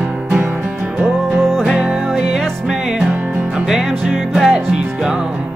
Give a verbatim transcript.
Oh hell yes ma'am, I'm damn sure glad she's gone.